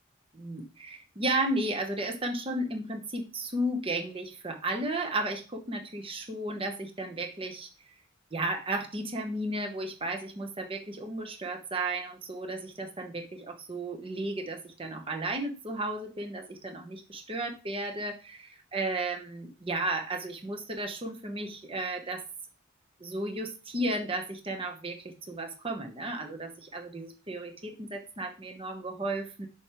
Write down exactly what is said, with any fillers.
Hm. Ja, ne, also der ist dann schon im Prinzip zugänglich für alle, aber ich gucke natürlich schon, dass ich dann wirklich ja, auch die Termine, wo ich weiß, ich muss da wirklich ungestört sein und so, dass ich das dann wirklich auch so lege, dass ich dann auch alleine zu Hause bin, dass ich dann auch nicht gestört werde. Ähm, ja, also ich musste das schon für mich, äh, das so justieren, dass ich dann auch wirklich zu was komme, ne? Also, dass ich also dieses Prioritäten setzen hat mir enorm geholfen.